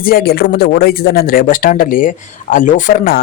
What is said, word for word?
ಈಸಿಯಾಗಿ ಎಲ್ಲರೂ ಮುಂದೆ ಓಡೋಯ್ತಿದ್ದಾನೆ ಅಂದ್ರೆ ಬಸ್ ಸ್ಟ್ಯಾಂಡ್ ಅಲ್ಲಿ ಆ ಲೋಫರ್ನ